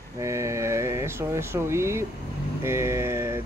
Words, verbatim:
Eh, eso, eso y... Eh,